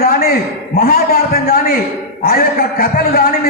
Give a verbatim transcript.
కానీ మహాభారతం కానీ ఆ యొక్క కథలు కానీ